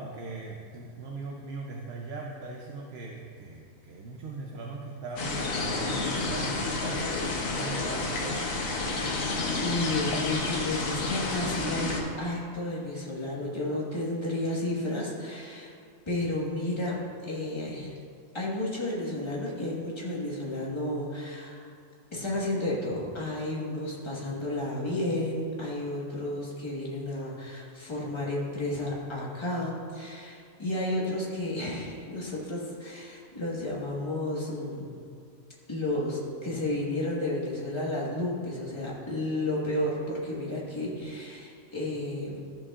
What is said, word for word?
que un amigo mío que está allá me está diciendo que, que, que hay muchos venezolanos que están... Acto de venezolano, yo no tendría cifras, pero mira, eh, hay muchos venezolanos y hay muchos venezolanos, están haciendo de todo. Hay unos pasándola bien, hay otros que vienen a formar empresa acá y hay otros que nosotros los llamamos los que se vinieron de Venezuela a las nubes, o sea, lo peor, porque mira que eh,